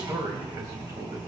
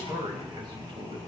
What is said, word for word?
story as you told it